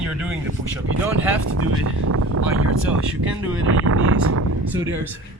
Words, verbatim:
You're doing the push-up. You don't have to do it on your toes. You can do it on your knees. So there's